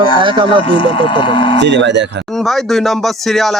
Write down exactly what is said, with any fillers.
এক আমরা দুই নম্বরটা দেখি। জি ভাই দেখান ভাই দুই নম্বর সিরিয়াল